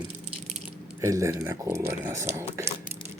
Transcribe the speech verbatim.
Ellerine kollarına sağlık.